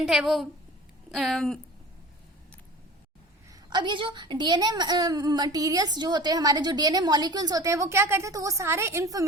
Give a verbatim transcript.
है वो अब ये जो डीएनए मटेरियल्स जो होते हैं, हमारे जो डीएनए मॉलिक्यूल्स होते हैं, वो क्या करते हैं, तो वो सारे इंफॉर्मेशन